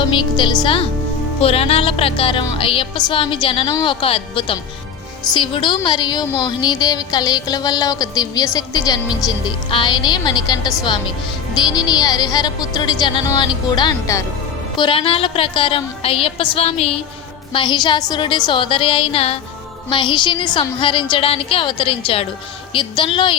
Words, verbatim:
మీకు తెలుసా, పురాణాల ప్రకారం అయ్యప్ప స్వామి జననం ఒక అద్భుతం. శివుడు మరియు మోహినీదేవి కలయికల వల్ల ఒక దివ్యశక్తి జన్మించింది. ఆయనే మణికంఠ స్వామి. దీనిని హరిహరపుత్రుడి జననం అని కూడా అంటారు. పురాణాల ప్రకారం అయ్యప్ప స్వామి మహిషాసురుడి సోదరి అయిన మహిషిని సంహరించడానికి అవతరించాడు. యుద్ధంలో